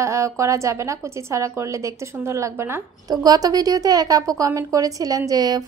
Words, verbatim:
করা যাবে না, কুচি ছাড়া করলে দেখতে সুন্দর লাগবে না। তো গত ভিডিওতে এক আপু কমেন্ট করেছিলেন যে